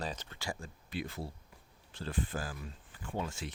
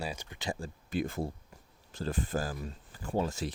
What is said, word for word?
there to protect the beautiful sort of um, quality